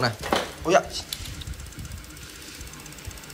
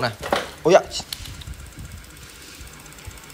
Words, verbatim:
Này. Ôi ạ.